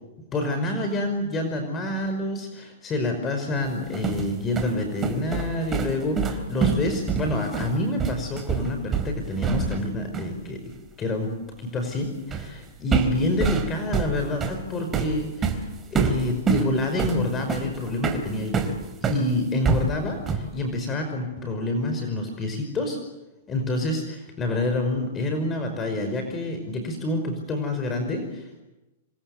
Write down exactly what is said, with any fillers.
por la nada ya, ya andan malos, se la pasan eh, yendo al veterinario y luego los ves. Bueno, a, a mí me pasó con una perrita que teníamos también, eh, que, que era un poquito así, y bien delicada, la verdad, porque eh, de volada engordaba, era el problema que tenía ella. Y engordaba y empezaba con problemas en los piecitos. Entonces, la verdad era, un, era una batalla. Ya que, ya que estuvo un poquito más grande,